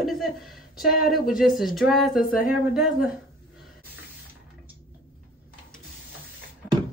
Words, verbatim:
What is it? Child, it was just as dry as a Sahara Desert.